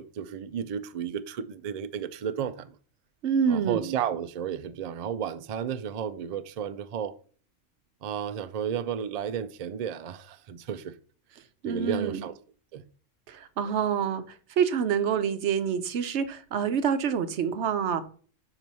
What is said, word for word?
就是一直处于一个吃那那那个吃的状态嘛。然后嗯。下午的时候也是这样，然后晚餐的时候，比如说吃完之后，啊，想说要不要来一点甜点啊，就是这个量又嗯。上去了，对。哦，非常能够理解你。其实，呃，遇到这种情况啊